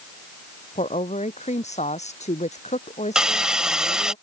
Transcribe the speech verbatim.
Pour over a cream sauce to which cooked oysters and